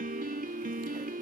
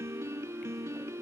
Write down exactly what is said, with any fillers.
(no speech)